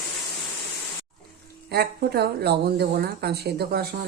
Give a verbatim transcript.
এক ফোঁটাও লবণ দেবো না, কারণ সেদ্ধ করার সময়